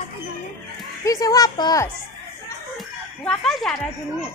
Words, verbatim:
फिर से वापस वापस जा रहा है जुन्नी।